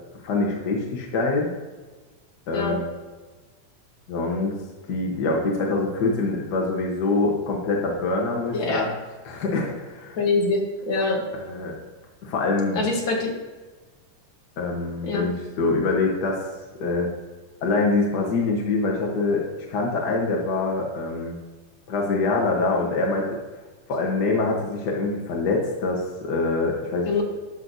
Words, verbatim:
fand ich richtig geil. Ja. Ähm, sonst die, ja, okay, zwanzig vierzehn war sowieso kompletter Burner, muss ich ja. sagen. Crazy, ja. Äh, vor allem, Darf ich's bei dir? Ähm, ja. wenn ich so überlege, dass äh, allein dieses Brasilien-Spiel, weil ich hatte, ich kannte einen, der war ähm, Brasilianer da und er meinte, vor allem Neymar hatte sich ja irgendwie verletzt, dass, äh, ich weiß nicht,